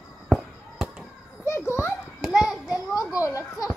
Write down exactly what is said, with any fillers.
Is it goal? No, then वो goal. अच्छा.